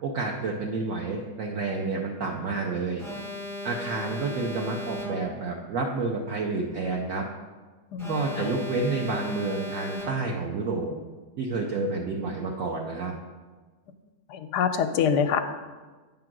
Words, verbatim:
โอกาสเกิดแผ่นดินไหวแรงๆเนี่ยมันต่ำมากเลยอาคารก็จึงจะมักออกแบบแบบรับมือกับภัยอื่นแทนครับอ๋อก็จะยกเว้นในบางเมืองทางใต้ของยุโรปที่เคยเจอแผ่นดินไหวมาก่อนนะครับ เห็นภาพชัดเจนเลยค่ะ